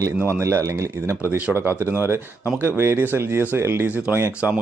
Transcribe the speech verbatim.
ഇന്ന് വന്നില്ല അല്ലെങ്കിൽ ഇതിനെ പ്രതീക്ഷയോടെ കാത്തിരുന്നവരെ നമുക്ക് various L G S L D C തുടങ്ങിയ എക്സാമുകൾ